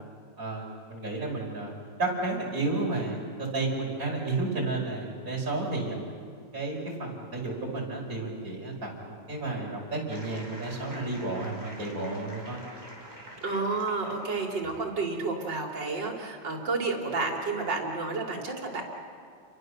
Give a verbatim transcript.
Ờ, mình nghĩ là mình, ờ, chất khá là yếu và cơ tay của mình khá là yếu, cho nên là đa số thì, ờ, cái cái phần thể dục của mình á, thì mình chỉ tập cái vài động tác nhẹ nhàng và đa số là đi bộ hoặc là chạy bộ vậy thôi. Ờ, ô kê, thì nó còn tùy thuộc vào cái, ơ, ờ, cơ địa của bạn khi mà bạn nói là bản chất là bạn